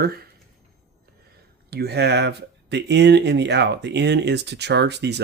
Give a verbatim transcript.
you have the in and the out. The in is to charge these